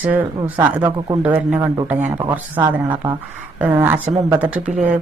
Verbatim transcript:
ഇതൊക്കെ കൊണ്ടുവരുന്ന കണ്ടുകൂട്ടാ ഞാൻ. അപ്പോൾ കുറച്ച് സാധനങ്ങൾ അപ്പോൾ അച്ഛൻ മുമ്പത്തെ ട്രിപ്പിൽ